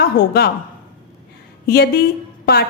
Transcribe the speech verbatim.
होगा यदि पाठ